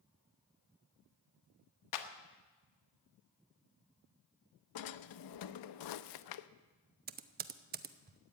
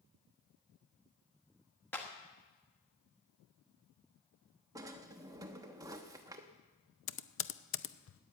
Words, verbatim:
(no speech)